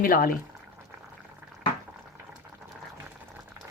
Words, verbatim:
मिला लें।